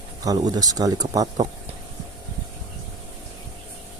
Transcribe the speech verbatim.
Kalau udah sekali kepatok